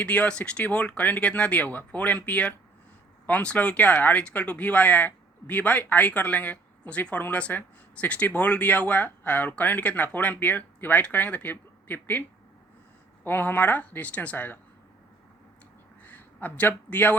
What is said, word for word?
दिया हुआ sixty volt, current कितना दिया हुआ फोर एम्पियर। ओम्स लॉ क्या है, are equal to we by I, we by I कर लेंगे उसी फार्मूला से। सिक्सटी वोल्ट दिया हुआ है और करंट कितना फोर एम्पियर, डिवाइड करेंगे तो फिर फिफ्टीन ओम हमारा रेजिस्टेंस आएगा। अब जब दिया हुआ